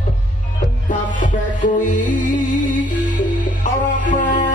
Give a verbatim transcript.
sampai kui orang